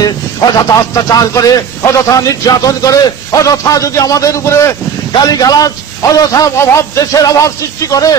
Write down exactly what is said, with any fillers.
অযথা অত্যাচার করে, অযথা নির্যাতন করে, অযথা যদি আমাদের উপরে গালিগালাজ, অযথা অভাব, দেশের অভাব সৃষ্টি করে,